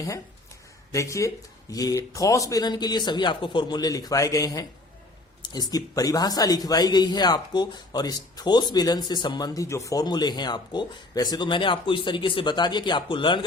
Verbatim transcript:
हैं। देखिए ये ठोस बेलन के लिए सभी आपको फॉर्मूले लिखवाए गए हैं, इसकी परिभाषा लिखवाई गई है आपको, और इस ठोस बेलन से संबंधित जो फॉर्मूले हैं आपको, वैसे तो मैंने आपको इस तरीके से बता दिया कि आपको लर्न